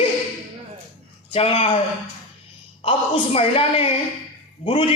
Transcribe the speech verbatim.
चलना है। अब उस महिला ने गुरु जी